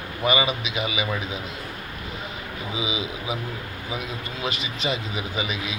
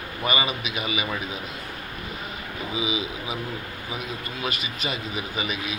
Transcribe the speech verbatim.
ಮಾರಣಾಂತಿಕ ಹಲ್ಲೆ ಮಾಡಿದ್ದಾನೆ. ಇದು ನನ್ನ ನನಗೆ ತುಂಬ ಸ್ಟಿಚ್ ಹಾಕಿದ್ದಾರೆ ತಲೆಗೆ.